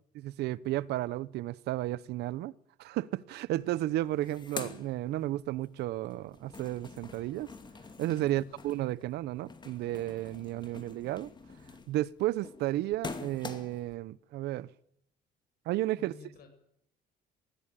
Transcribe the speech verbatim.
Sí, sí, sí, pues ya para la última estaba ya sin alma. Entonces yo, por ejemplo, eh, no me gusta mucho hacer sentadillas. Ese sería el top uno de que no, no, no, de ni, ni, ni obligado. Después estaría, eh, a ver, hay un ejercicio. Mientras,